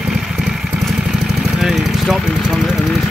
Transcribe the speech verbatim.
And you stop it on, the, on this